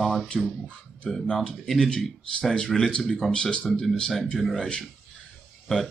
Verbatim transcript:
to the amount of energy stays relatively consistent in the same generation. But